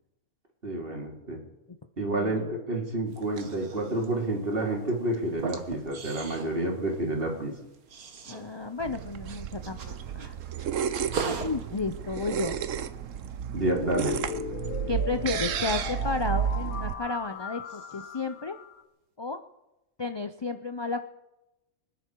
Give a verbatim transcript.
Sí, bueno, sí. Igual el, el cincuenta y cuatro por ciento de la gente prefiere la pizza, o sea, la mayoría prefiere la pizza. Ah, bueno, pues no es mucha tampoco. Listo, voy yo. Ya, dale. ¿Qué prefieres? ¿Quedarte parado en una caravana de coches siempre o tener siempre mala